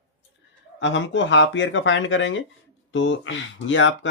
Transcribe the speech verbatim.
अब हमको half year का फाइंड करेंगे, तो ये आपका